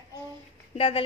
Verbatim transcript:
दादा